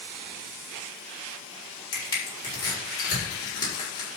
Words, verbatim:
(no speech)